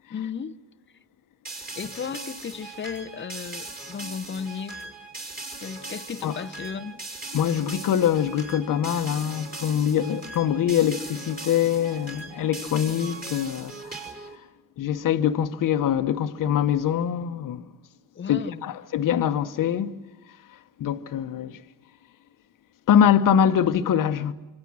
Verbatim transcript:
Mmh. Et toi, qu'est-ce que tu fais, heu, dans ton temps libre? Heu, qu'est-ce qui te Ah, passionne? moi, je bricole, heu, je bricole pas mal, hein, plombi plomberie, électricité, heu, électronique, heu, j'essaye de construire, heu, de construire ma maison. C'est bien, Waouh! c'est bien avancé, donc heu, j'ai pas mal, pas mal de bricolage.